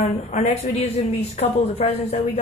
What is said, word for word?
Our next video is going to be a couple of the presents that we got.